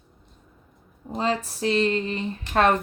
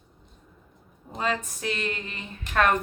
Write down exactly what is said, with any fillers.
Let's see how